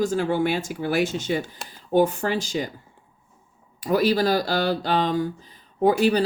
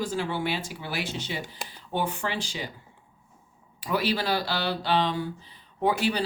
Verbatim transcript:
was in a romantic relationship or friendship, or even a, a um, or even